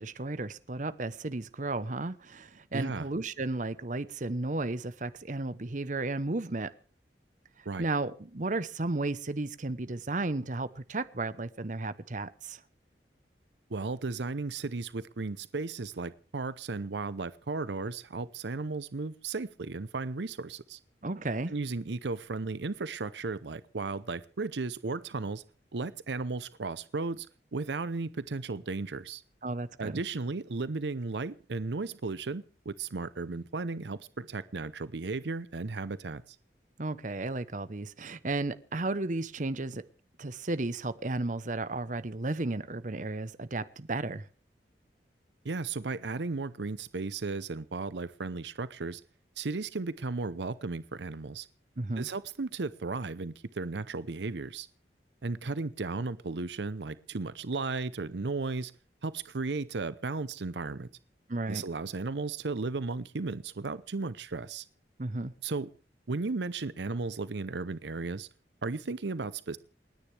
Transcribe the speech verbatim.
destroyed or split up as cities grow, huh? And Yeah, pollution, like lights and noise, affects animal behavior and movement. right. Now, what are some ways cities can be designed to help protect wildlife and their habitats? Well, designing cities with green spaces like parks and wildlife corridors helps animals move safely and find resources. And Okay. using eco friendly infrastructure like wildlife bridges or tunnels lets animals cross roads without any potential dangers. Oh, that's good. Additionally, limiting light and noise pollution with smart urban planning helps protect natural behavior and habitats. Okay, I like all these. And how do these changes to cities help animals that are already living in urban areas adapt better? Yeah, so by adding more green spaces and wildlife friendly structures, cities can become more welcoming for animals. This Hmm. helps them to thrive and keep their natural behaviors. And cutting down on pollution, like too much light or noise, helps create a balanced environment. This Right. allows animals to live among humans without too much stress. Hmm. So, when you mention animals living in urban areas, are you thinking about specific